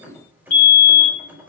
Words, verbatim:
(no speech)